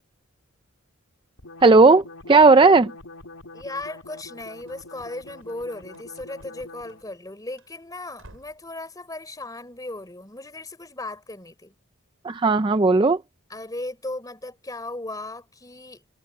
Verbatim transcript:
Hello. क्या हो रहा है? यार कुछ नहीं, बस कॉलेज में बोर हो रही थी, सोचा तुझे कॉल कर लूं। लेकिन ना, मैं थोड़ा सा परेशान भी हो रही हूँ, मुझे तेरे से कुछ बात करनी थी। हाँ हाँ, बोलो। अरे तो मतलब क्या हुआ कि